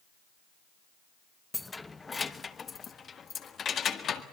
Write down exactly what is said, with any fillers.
(no speech)